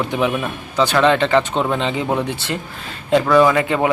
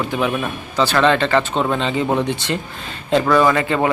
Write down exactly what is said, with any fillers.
করতে পারবে না। তাছাড়া এটা কাজ করবে না, আগেই বলে দিচ্ছি। এরপরে অনেকে বলে